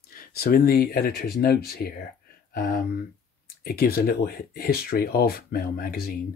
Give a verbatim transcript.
So in the editor's notes here, um, it gives a little history of Mail magazine,